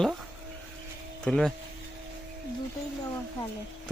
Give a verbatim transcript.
তুলবে দুটোই নেওয়া ফেলে।